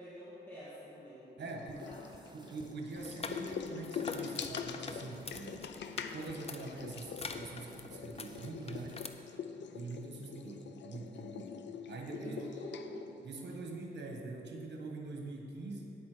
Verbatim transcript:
É, tu podia ser todas aquelas peças que você tem muito assustador. Aí depois, isso foi em dois mil e dez, né? Eu tive de novo em dois mil e quinze.